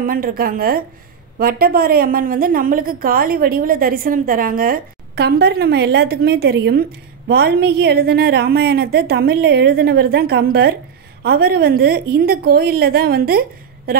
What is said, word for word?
அம்மன் இருக்காங்க. வட்டப்பாறை அம்மன் வந்து நம்மளுக்கு காளி வடிவில் தரிசனம் தராங்க. கம்பர் நம்ம எல்லாத்துக்குமே தெரியும். வால்மீகி எழுதின ராமாயணத்தை தமிழில் எழுதினவர் தான் கம்பர். அவர் வந்து இந்த கோயிலில் தான் வந்து